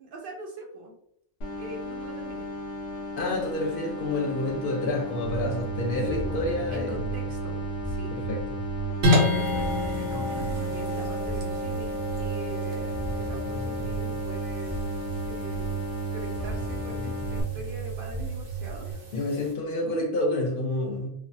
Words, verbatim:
O sea, no sé, po. Eh, cuando la terminé. Ah, tú te refieres como el argumento detrás, como para sostener la historia. El eh... contexto, sí. Perfecto. Yo me siento medio conectado con eso, como